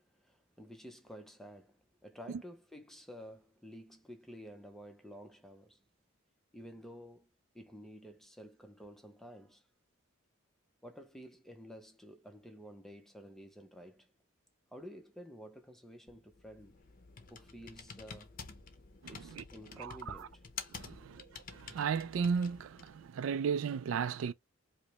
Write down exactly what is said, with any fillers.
and which is quite sad. I try to fix uh, leaks quickly and avoid long showers, even though it needed self control sometimes. Water feels endless to, until one day it suddenly isn't right. How do you explain water conservation to friend who feels uh, it's inconvenient? I think reducing plastic